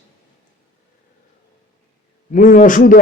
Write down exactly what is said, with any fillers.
muy osudo